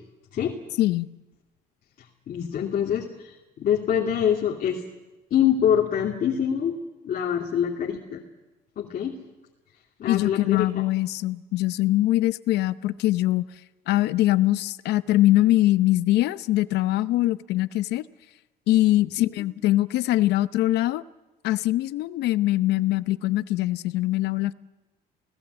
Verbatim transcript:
¿Sí? Sí. Listo, entonces, después de eso es importantísimo lavarse la carita, ¿ok? Y Lavarse yo la que no carita. hago eso, yo soy muy descuidada porque yo, ah, digamos, ah, termino mi- mis días de trabajo, lo que tenga que hacer, y si me Ujú. tengo que salir a otro lado, así mismo me, me, me, me aplico el maquillaje, o sea, yo no me lavo la cara.